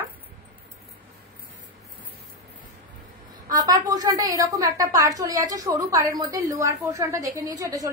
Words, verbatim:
আপার পোর্শনটা এরকম একটা পার চলে যাচ্ছে, সরু পাড়ের মধ্যে লোয়ার পোর্শনটা দেখে নিয়েছো, এটা